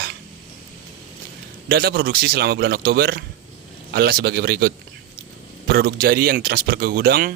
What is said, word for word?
Data produksi selama bulan Oktober adalah sebagai berikut. Produk jadi yang ditransfer ke gudang